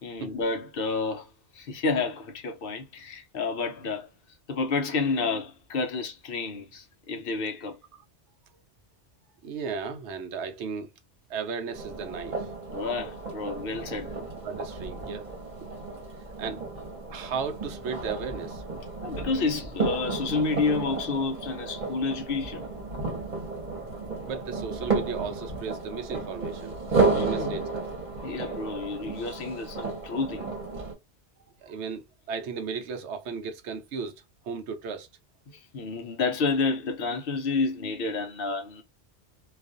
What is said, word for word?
Mm, but uh, yeah, I got your point. Uh, but uh, the puppets can uh, cut the strings if they wake up. Yeah, and I think awareness is the knife, Ah, bro, well said, bro. not the string. Yeah, and how to spread the awareness? Because it's uh, social media workshops and a school education. But the social media also spreads the misinformation or misleads us. Yeah, bro, you, you are saying there's some true thing. Even I think the middle class often gets confused whom to trust. Mm, that's why the, the transparency is needed, and uh,